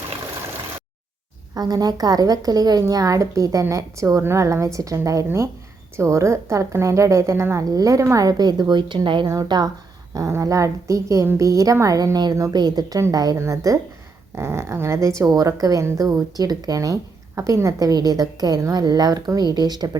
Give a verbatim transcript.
അങ്ങനെ കറി വെക്കൽ കഴിഞ്ഞ് ആ അടുപ്പിൽ തന്നെ ചോറിന് വെള്ളം വെച്ചിട്ടുണ്ടായിരുന്നു. ചോറ് തിളക്കുന്നതിൻ്റെ ഇടയിൽ തന്നെ നല്ലൊരു മഴ പെയ്തു പോയിട്ടുണ്ടായിരുന്നു കേട്ടോ. നല്ല അടി ഗംഭീര മഴ തന്നെയായിരുന്നു പെയ്തിട്ടുണ്ടായിരുന്നത്. അങ്ങനെ അത് ചോറൊക്കെ വെന്ത് ഊറ്റിയെടുക്കുകയാണേ. അപ്പോൾ ഇന്നത്തെ വീഡിയോ ഇതൊക്കെ ആയിരുന്നു. എല്ലാവർക്കും വീഡിയോ ഇഷ്ടപ്പെട്ടു